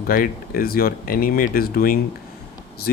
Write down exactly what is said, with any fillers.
guide is your enemy, it is doing